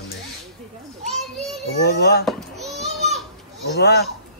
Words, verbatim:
Au revoir. Au revoir.